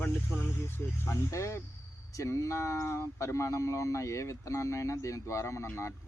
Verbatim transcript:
పండించుకోవడానికి యూస్ చేయొచ్చు. అంటే చిన్న పరిమాణంలో ఉన్న ఏ విత్తనాన్నైనా దీని ద్వారా మనం నాటుకోవచ్చు.